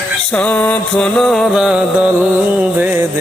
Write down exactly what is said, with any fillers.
স্বপ্নরা দল বেঁধে